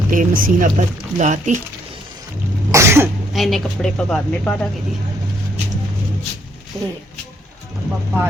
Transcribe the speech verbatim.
ਤੇ ਮਸ਼ੀਨ ਆਪਾਂ ਲਾਤੀ ਐਨੇ ਕੱਪੜੇ ਆਪਾਂ ਬਾਅਦ ਵਿੱਚ ਪਾ ਦਾਂਗੇ ਜੀ ਤੇ ਆਪਾਂ